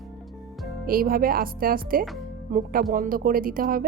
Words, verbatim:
এইভাবে আস্তে আস্তে মুখটা বন্ধ করে দিতে হবে।